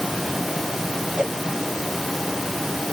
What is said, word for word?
(no speech)